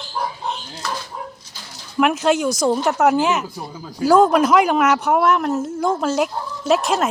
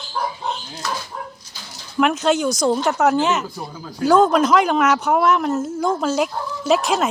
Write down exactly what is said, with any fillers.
มันเคยอยู่สูงแต่ตอนเนี้ยลูกมันห้อยลงมาเพราะว่ามันลูกมันเล็กเล็กแค่ไหน